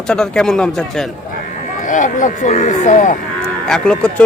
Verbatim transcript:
বাচ্চাটার কেমন দাম চাচ্ছেন? এক লক্ষ চল্লিশ। এক লক্ষ